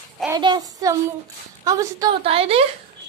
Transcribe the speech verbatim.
Ada some. Apa sih tahu tadi?